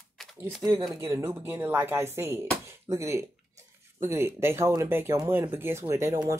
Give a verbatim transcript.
You're still going to get a new beginning, like I said. Look at it. Look at it. They holding back your money, but guess what? They don't want